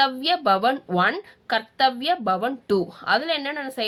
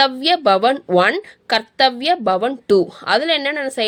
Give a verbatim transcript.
கர்த்தவ்ய Pawan one, கர்த்தவ்ய Pawan two. அதில் என்னென்ன